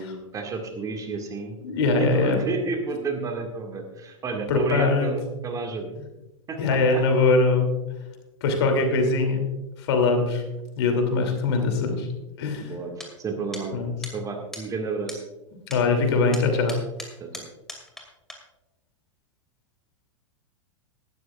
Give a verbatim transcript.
caixotes de lixo e assim, Yeah, e yeah, vou, yeah. e vou tentar então ver. Olha, obrigado Prepara-te. pela, pela ajuda. Yeah, yeah, na boa, na boa. Depois qualquer coisinha, falamos e eu dou-te mais recomendações. Boa, sem problema algum. Então vá, um grande abraço. Olha, fica bem, tchau, tchau. Tchau, tchau.